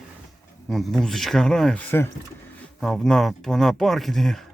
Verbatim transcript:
Вон музичка грає, все. А на, на паркінгі